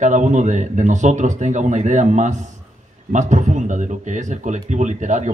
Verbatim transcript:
cada uno de, de nosotros tenga una idea más, más profunda de lo que es el colectivo literario